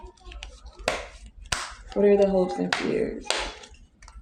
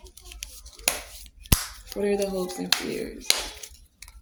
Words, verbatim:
What are the hopes and fears?